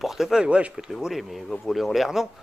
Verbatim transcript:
Portefeuille, ouais, je peux te le voler, mais voler en l'air, non.